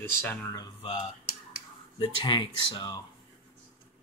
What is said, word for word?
the center of uh, the tank, so